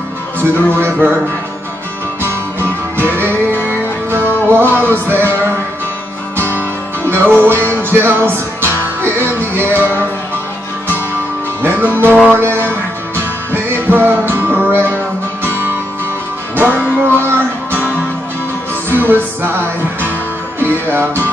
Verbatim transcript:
to the river. Didn't know what was there. No angels in the air. And the morning paper around. One more suicide, yeah.